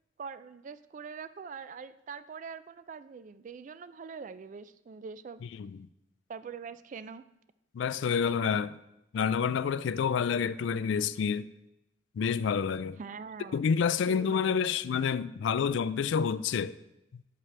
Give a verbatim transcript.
Just করে রাখো, আর আর তারপরে আর কোনো কাজ নেই, কিন্তু এই জন্য ভালো লাগে বেশ যেসব। তারপরে ব্যাস খেয়ে নাও। ব্যাস হয়ে গেল, হ্যাঁ। রান্না বান্না করে খেতেও ভালো লাগে, একটুখানি রেস্ট নিয়ে বেশ ভালো লাগে। হ্যাঁ কুকিং ক্লাসটা কিন্তু মানে বেশ মানে ভালো জম্পেশে হচ্ছে।